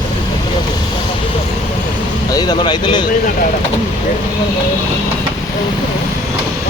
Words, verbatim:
అది అందులో అయితే లేదు.